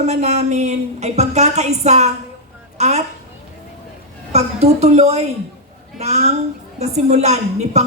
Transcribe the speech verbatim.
naman namin ay pagkakaisa at pagtutuloy ng nasimulan ni Panginoon.